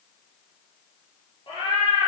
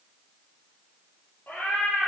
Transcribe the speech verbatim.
(no speech)